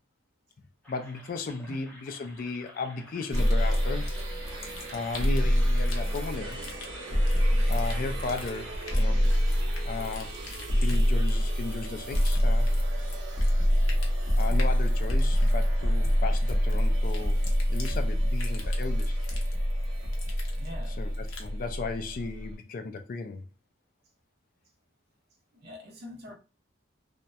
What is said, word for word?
But because of the because of the abdication of her after, uh, Mary and uh, Commoner, uh, her father, you know, uh, King George King George the Sixth, uh, uh, no other choice but to pass the throne to Elizabeth, being the eldest. Yeah, So that's that's why she became the queen. yeah. It's inter